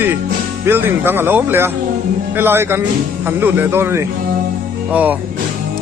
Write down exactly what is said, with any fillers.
building dang a lo om le a helai kan han lut le don ani oh